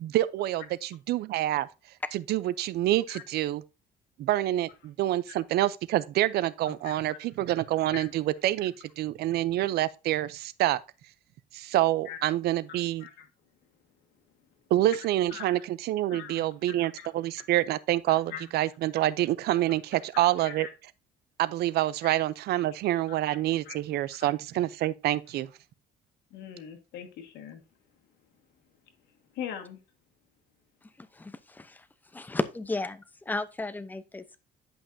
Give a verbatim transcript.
the oil that you do have to do what you need to do, burning it, doing something else, because they're going to go on, or people are going to go on and do what they need to do, and then you're left there stuck. So I'm going to be listening and trying to continually be obedient to the Holy Spirit. And I thank all of you guys, even though I didn't come in and catch all of it, I believe I was right on time of hearing what I needed to hear. So I'm just going to say thank you. Mm, thank you, Sharon. Pam. Yes, I'll try to make this